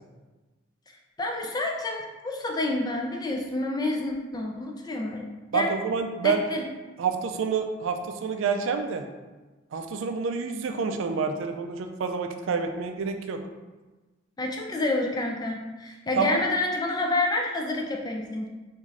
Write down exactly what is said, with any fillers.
Ben müsaitim. Bursa'dayım ben. Biliyorsun ben mezun oldum. Oturuyorum öyle. Bak o Gel. zaman ben Beklerim. hafta sonu hafta sonu geleceğim de hafta sonu bunları yüz yüze konuşalım bari. Telefonda çok fazla vakit kaybetmeye gerek yok. Ay çok güzel olur kanka. Ya Tamam. gelmeden önce bana haber ver. Hazırlık yaparım senin.